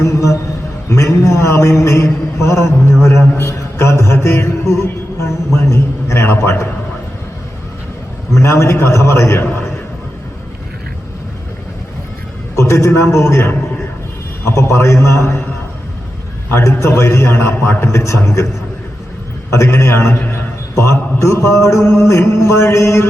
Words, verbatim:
മെന്നാമെന്നെ പറഞ്ഞൊരാ കഥ കേൾക്കൂ കൺമണി. ഇങ്ങനെയാണ് പാട്ട്. മിന്നാമിനി കഥ പറയുകയാണ്, കുത്തി തിന്നാൻ പോവുകയാണ്. അപ്പൊ പറയുന്ന അടുത്ത വരിയാണ് ആ പാട്ടിന്റെ ചങ്ക്. അതിങ്ങനെയാണ്: പാട്ടുപാടും നിൻ വഴിയിൽ